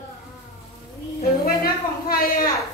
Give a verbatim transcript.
ถือไว้นะของใครอ่ะ